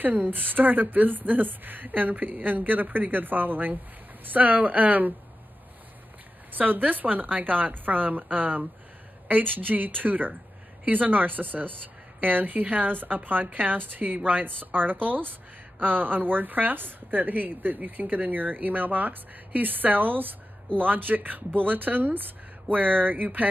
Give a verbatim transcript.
can start a business and, and get a pretty good following. So, um, so this one I got from um, H G Tutor. He's a narcissist, and he has a podcast. He writes articles uh, on WordPress that he that you can get in your email box. He sells Logic bulletins where you pay